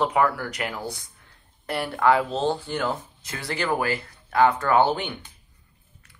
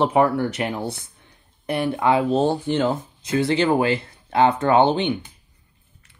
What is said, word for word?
the partner channels, and I will, you know, choose a giveaway after Halloween.